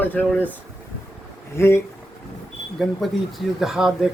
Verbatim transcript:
त्यावेळेस हे गणपतीची दहा